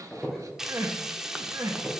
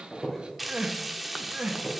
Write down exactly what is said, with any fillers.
(no speech)